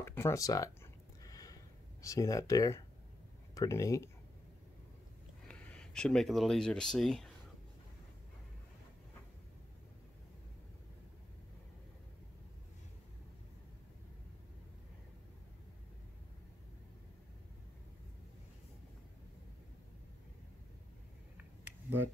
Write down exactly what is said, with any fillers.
front side. See that there? Pretty neat. Should make it a little easier to see. But